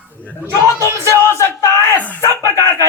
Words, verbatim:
जो तुमसे हो सकता है सब प्रकार का